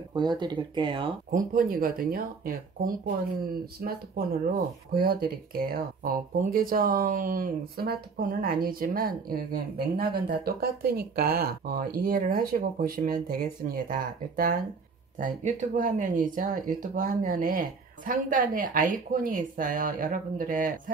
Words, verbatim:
보여드릴게요. 공폰이거든요. 예, 공폰 스마트폰으로 보여드릴게요. 어, 봉계정 스마트폰은 아니지만 예, 맥락은 다 똑같으니까 어, 이해를 하시고 보시면 되겠습니다. 일단 자, 유튜브 화면이죠. 유튜브 화면에 상단에 아이콘이 있어요. 여러분들의